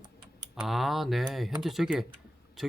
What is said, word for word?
아 네. 현재 저게